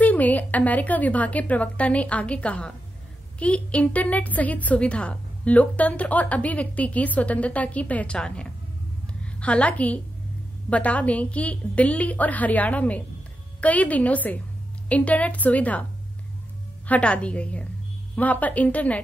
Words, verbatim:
इसी में अमेरिका विभाग के प्रवक्ता ने आगे कहा कि इंटरनेट सहित सुविधा लोकतंत्र और अभिव्यक्ति की स्वतंत्रता की पहचान है। हालांकि बता दें कि दिल्ली और हरियाणा में कई दिनों से इंटरनेट सुविधा हटा दी गई है। वहां पर इंटरनेट